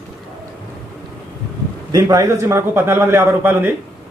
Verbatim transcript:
దీని ప్రైస్ వచ్చి మనకు పద్నాలుగు వందల యాభై రూపాయలు ఉంది.